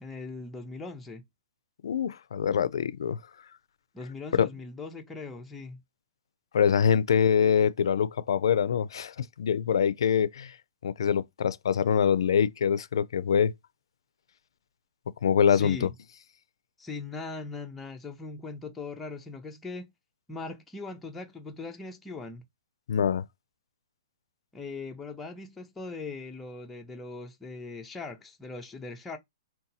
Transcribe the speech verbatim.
en el dos mil once. Uf, hace ratico. dos mil once, Pero, dos mil doce creo, sí. pero esa gente tiró a Luka para afuera, ¿no? Yo vi por ahí que como que se lo traspasaron a los Lakers, creo que fue. ¿O cómo fue el asunto? Sí, sí, nada, nada, nada, eso fue un cuento todo raro, sino que es que Mark Cuban, ¿tú, te- tú- tú sabes quién es Cuban? Nada. Eh, bueno, ¿tú has visto esto de, lo, de, de los de Sharks, de los de Sharks?